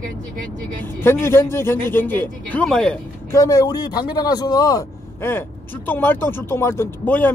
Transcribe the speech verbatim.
겐지 겐지 겐지 겐지 겐지 겐지 겐지 그것만 해. 그 다음에 우리 박미량 가수는 예, 줄똥 말똥 줄똥 말똥 뭐냐면